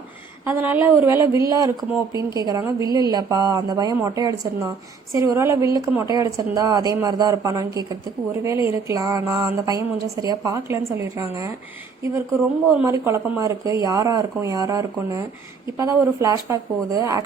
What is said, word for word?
அதனால் ஒரு வேளை வில்லாக இருக்குமோ அப்படின்னு கேட்குறாங்க. வில்லு இல்லைப்பா, அந்த பையன் மொட்டை அடிச்சிருந்தான். சரி, ஒரு வேளை வில்லுக்கு மொட்டை அடிச்சிருந்தா அதே மாதிரி தான் இருப்பானான்னு கேட்குறதுக்கு ஒரு வேளை இருக்கலாம், நான் அந்த பையன் கொஞ்சம் சரியாக பார்க்கலன்னு சொல்லிடுறாங்க. இவருக்கு ரொம்ப ஒரு மாதிரி குழப்பமாக இருக்குது, யாராக இருக்கும் யாராக இருக்கும்னு. இப்போ தான் ஒரு ஃப்ளாஷ்பேக் போகுது.